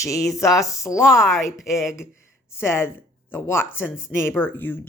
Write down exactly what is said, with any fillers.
"She's a sly pig," said the Watsons' neighbor Eugene.